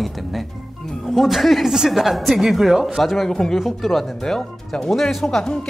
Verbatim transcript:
이기 때문에 음, 호드리스 나틱이고요. 마지막에 공격이 훅 들어왔는데요. 자, 오늘 소감 함께